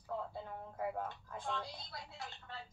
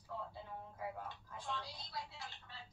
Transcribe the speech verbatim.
got the normal crowbar, I think.